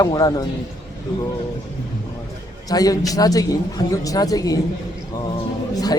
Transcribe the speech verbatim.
원하는 그 자연 친화적인, 환경 친화적인 어, 사회